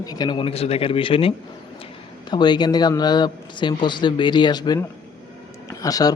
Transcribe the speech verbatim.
এখানে কোনো কিছু দেখার বিষয় নেই। তারপর এখান থেকে আপনারা সেম প্রসেসে বেরিয়ে আসবেন। আসার